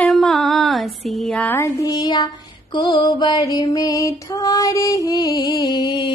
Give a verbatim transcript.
मासिया धिया कोबर में ठाड़ है।